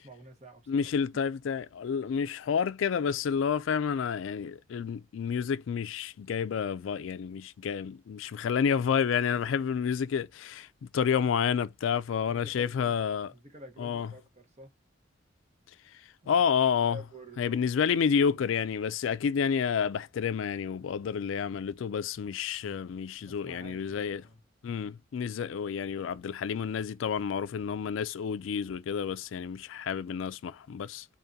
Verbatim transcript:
مش التايب بتاعي. مش حوار كده، بس اللي هو فاهم انا يعني الميوزك مش جايبه فاي، يعني مش جاي مش مخلاني فايب. يعني انا بحب الميوزك بطريقه معينه بتاع، فانا انت شايفها. بتحب المزيكا الالكترونيك اه اكتر صح؟ اه اه اه. الراب هي بالنسبه لي ميديوكر يعني، بس اكيد يعني بحترمها يعني، وبقدر اللي هي عملته، بس مش مش ذوق تسمعهاش يعني يعني زي. اه. امم مش زي يعني عبد الحليم والناس دي، طبعا معروف ان هم ناس او جيز وكده، بس يعني مش حابب ان أنا اسمعهم بس.